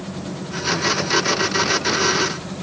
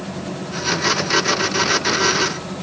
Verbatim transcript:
(no speech)